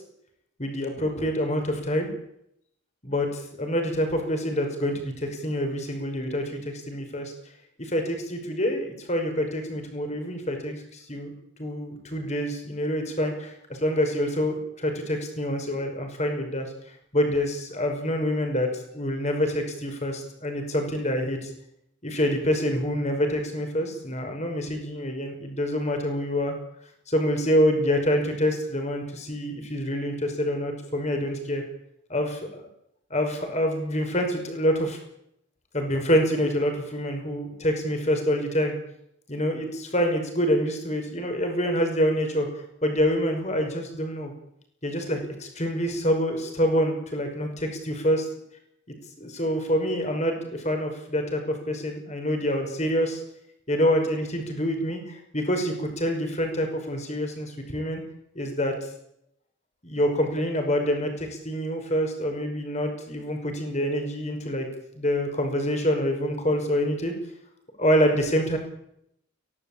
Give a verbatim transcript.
with the appropriate amount of time. But I'm not the type of person that's going to be texting you every single day without you texting me first. If I text you today, it's fine. You can text me tomorrow. Even if I text you two two days in a row, it's fine. As long as you also try to text me once in a while, I'm fine with that. But there's I've known women that will never text you first, and it's something that I hate. If you're the person who never texts me first, no, I'm not messaging you again. It doesn't matter who you are. Some will say, oh, they're trying to test the man to see if he's really interested or not. For me, I don't care. I've I've I've been friends with a lot of I've been friends, you know, with a lot of women who text me first all the time. You know, it's fine, it's good, I'm used to it. You know, everyone has their own nature, but there are women who I just don't know. They're just like extremely stubborn, stubborn to like not text you first. It's so for me, I'm not a fan of that type of person. I know they are serious. They don't want anything to do with me because you could tell different type of unseriousness with women is that you're complaining about them not texting you first or maybe not even putting the energy into like the conversation or even calls or anything, while at the same time